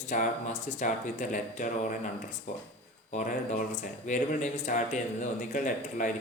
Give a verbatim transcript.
start must start with a letter or an underscore or a dollar sign. Variable name start ചെയ്യുന്നത് ഒന്നിക്കൽ ലെറ്ററിലായിരിക്കും